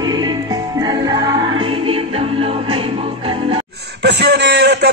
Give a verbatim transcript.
Pasiyan